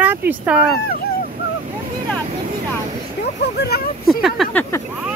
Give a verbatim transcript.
Rápido está. É virado, é virado. Eu vou virar.